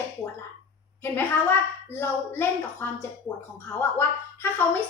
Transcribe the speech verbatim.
ปวดละเห็นไหมคะว่าเราเล่นกับความเจ็บปวดของเขาอะว่าถ้าเขาไม่